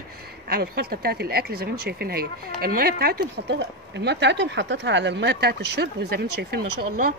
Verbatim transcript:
على الخلطه بتاعه الاكل زي ما انتم شايفين اهي. الميه بتاعتهم حطيتها الميه بتاعتهم حطيتها على الميه بتاعه الشرب، وزي ما انتم شايفين ما شاء الله